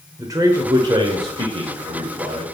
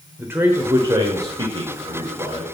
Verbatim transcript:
The trait of which I am speaking, I replied,